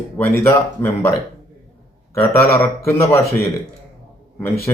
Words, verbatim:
വനിതാ മെമ്പറെ കേട്ടാൽ അറക്കുന്ന ഭാഷയിൽ മനുഷ്യൻ